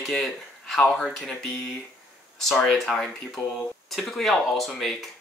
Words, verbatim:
it, how hard can it be? Sorry, Italian people. Typically I'll also make